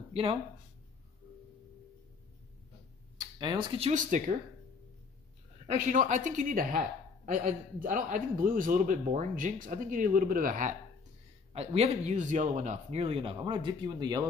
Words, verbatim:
you know. And let's get you a sticker. Actually, you know what? I think you need a hat. I I, I don't. I think blue is a little bit boring, Jinx. I think you need a little bit of a hat. I, we haven't used yellow enough, nearly enough. I'm gonna dip you in the yellow.